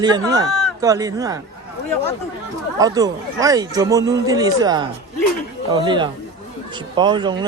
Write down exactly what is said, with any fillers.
练是吧？多少练是吧？我要二度。二度，喂，怎么弄这里是吧？哦，对了，去包容了。